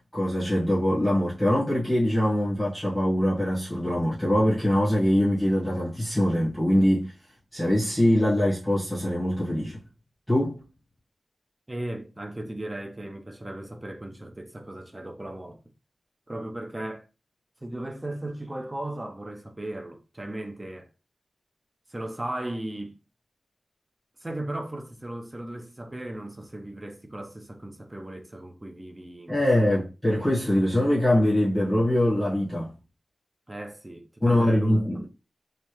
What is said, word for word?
cosa c'è dopo la morte, ma non perché diciamo mi faccia paura per assurdo la morte, proprio perché è una cosa che io mi chiedo da tantissimo tempo, quindi se avessi la, la risposta sarei molto felice. Tu? E anche io ti direi che mi piacerebbe sapere con certezza cosa c'è dopo la morte. Proprio perché se dovesse esserci qualcosa vorrei saperlo. Cioè, in mente, se lo sai, sai che però forse se lo, se lo dovessi sapere non so se vivresti con la stessa consapevolezza con cui vivi in questo Eh, momento. per questo dico, secondo me cambierebbe proprio la vita. Eh sì, ti Uno cambierebbe un... magari